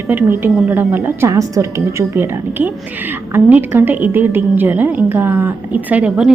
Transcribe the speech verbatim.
పేరు మీటింగ్ ఉండడం వల్ల ఛాన్స్ దొరికింది చూపించడానికి. అన్నిటికంటే ఇదే డేంజర్. ఇంకా ఇటు సైడ్ ఎవరిని